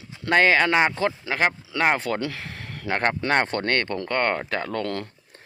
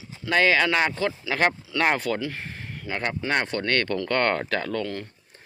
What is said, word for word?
ในอนาคตนะครับหน้าฝนนะครับหน้าฝนนี่ผมก็จะลง